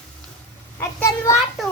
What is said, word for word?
At then what?